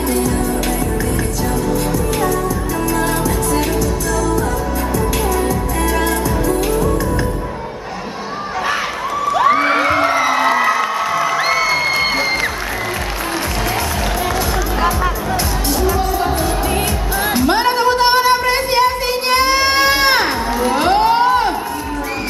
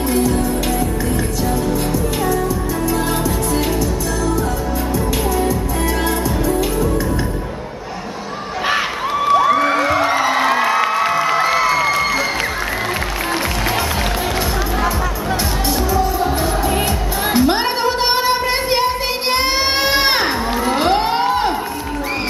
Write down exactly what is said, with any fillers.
Mana tepuk tangan apresiasinya? Wow.